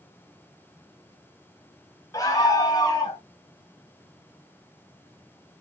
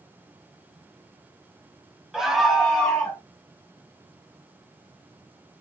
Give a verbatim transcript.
(no speech)